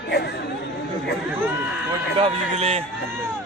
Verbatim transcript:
What W